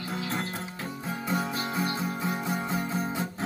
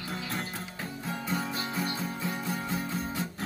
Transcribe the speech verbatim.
(no speech)